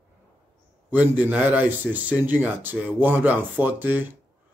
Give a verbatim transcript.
when the naira is exchanging at uh, one hundred forty